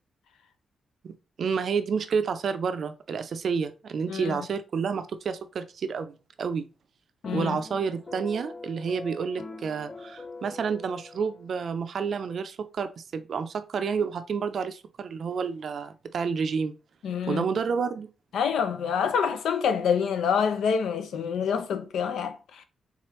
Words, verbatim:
ما هي دي مشكلة عصاير برّه الأساسية، إن أنتِ إمم. العصاير كلّها محطوط فيها سُكّر كتير أوي، أوي، إمم. والعصاير التانية اللي هي بيقول لِك مثلًا ده مشروب مُحلّى من غير سُكّر بس بيبقى مسكّر يعني بيبقوا حاطين برضه عليه السُكّر اللي هو ال بتاع الريجيم وده إمم. مُضِر برضه. أيوه ب أصلًا باحسّهم كدابين اللي هو إزاي ماشي من غير سُكّر يعني.